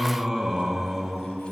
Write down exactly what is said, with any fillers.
(no speech)